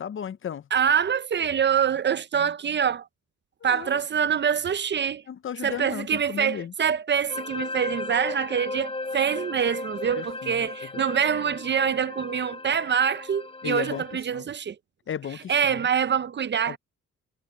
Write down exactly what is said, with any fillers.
Tá bom, então. Ah, meu filho, eu, eu estou aqui, ó, Não, patrocinando o meu sushi. eu não tô Você ajudando, não, pensa que quero me comer fez, mesmo. você pensa que me fez inveja naquele dia? Fez mesmo, viu? Porque Perfeito, no perfeito. mesmo dia eu ainda comi um temaki e E é hoje eu bom tô que pedindo só. sushi. É bom que É, só. mas vamos cuidar